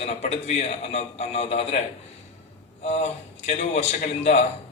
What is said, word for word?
ಪಡೆದ್ವಿ ಅನ್ನೋ ಅನ್ನೋದಾದ್ರೆ ಕೆಲವು ವರ್ಷಗಳಿಂದ